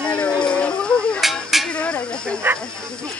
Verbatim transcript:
Halo.